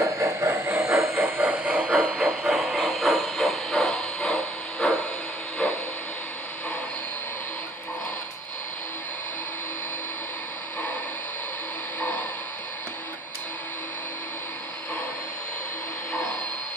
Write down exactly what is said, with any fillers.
(no speech)